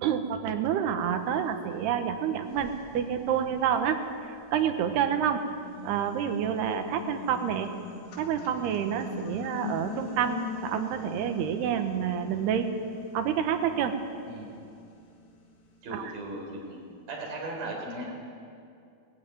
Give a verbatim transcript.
Hoặc là mướn họ tới họ sẽ gặp hướng dẫn mình đi theo tour theo đoàn á, có nhiều chỗ chơi lắm không? À, ví dụ như là thác Văn Phong nè, thác Văn Phong thì nó sẽ ở trung tâm và ông có thể dễ dàng mà mình đi. Ông biết cái thác đó chưa? Ừm. Chưa, À. chưa chưa biết. Ê, cái thác đó nó ở trên nào?